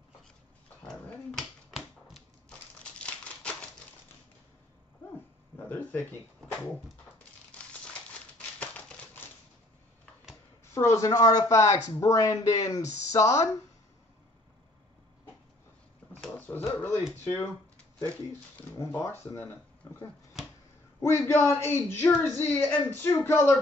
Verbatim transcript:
Alrighty. Oh, another thickie. Cool. Frozen Artifacts, Brandon Saad. So, so is that really two thickies in one box and then a, okay. We've got a jersey and two color